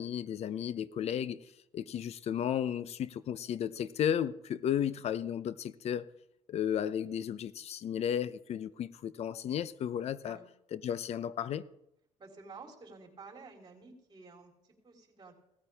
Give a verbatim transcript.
des amis, des collègues et qui justement ont su te conseiller d'autres secteurs ou qu'eux, ils travaillent dans d'autres secteurs, heu, avec des objectifs similaires et que du coup, ils pouvaient te renseigner? Est-ce que voilà, tu as Mmh. tu as déjà essayé d'en parler? Bah, c'est marrant parce que j'en ai parlé à une amie qui est un petit peu aussi dans